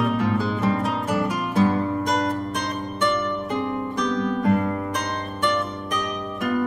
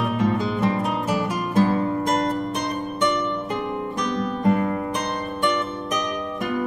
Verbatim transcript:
(no speech)